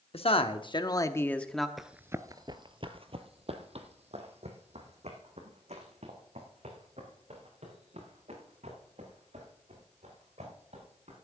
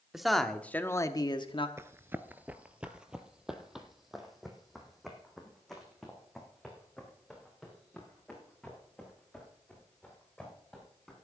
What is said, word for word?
Besides, general ideas cannot